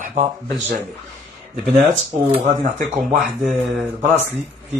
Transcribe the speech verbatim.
مرحبا بالجميع البنات. وغادي نعطيكم واحد البراسلي